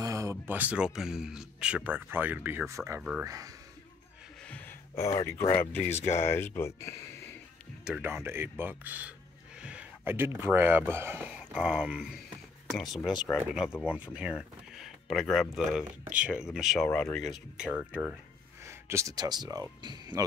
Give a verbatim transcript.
Uh, busted open shipwreck. Probably gonna be here forever. I already grabbed these guys, but they're down to eight bucks. I did grab, um, no, somebody else grabbed another one from here, but I grabbed the the Michelle Rodriguez character just to test it out.